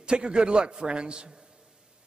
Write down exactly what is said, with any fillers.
Take a good look, friends.